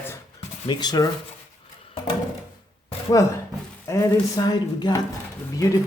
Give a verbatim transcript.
mixer. Well, and inside we got the beautiful